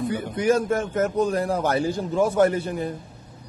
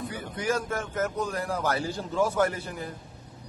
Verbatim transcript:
Fee and fair पोल है ना, violation, gross violation है।